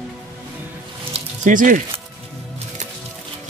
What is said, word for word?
Sige, sige.